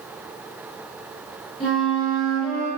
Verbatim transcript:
(no speech)